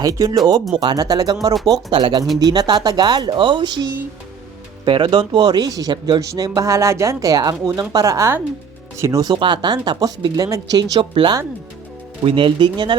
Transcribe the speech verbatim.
Kahit yung loob, mukha na talagang marupok, talagang hindi natatagal. Oh, she! Pero don't worry, si Chef George na yung bahala dyan, kaya ang unang paraan, sinusukatan tapos biglang nag-change of plan. Winelding niya na